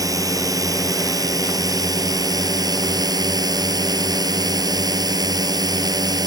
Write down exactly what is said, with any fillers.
(no speech)